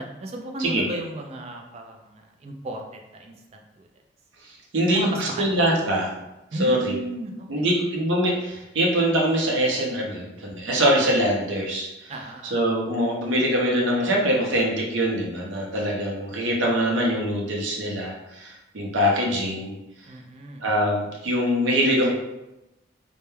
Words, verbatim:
Nasubukan mo na ba Sige. yung mga parang, ah, imported na instant noodles? Yung mga Hindi mas gusto ko mahal? yung lasa, sorry. Hmm, Hindi ko okey. bumi yung punta kami sa S-N-R ba yun, saan ba yun? Ay sorry sa Landers. Oo, oo. So, kumu bumili kami dun ng siyempre authentic yun 'di ba, na talagang makikita mo naman yung noodles nila, yung packaging. Mm. Um, yung mahilig ako